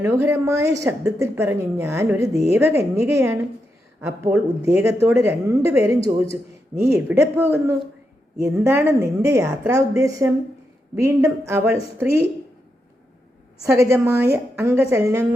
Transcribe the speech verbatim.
മനോഹരമായ ശബ്ദത്തിൽ പറഞ്ഞു, ഞാനൊരു ദേവകന്യകയാണ്. അപ്പോൾ ഉദ്വേഗത്തോടെ രണ്ടുപേരും ചോദിച്ചു, നീ എവിടെ പോകുന്നു? എന്താണ് നിന്റെ യാത്രാ ഉദ്ദേശം? വീണ്ടും അവൾ സ്ത്രീ സഹജമായ അംഗചലനങ്ങൾ